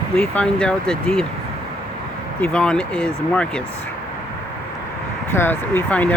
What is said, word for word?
we find out that De Devon is Marcus, because we find out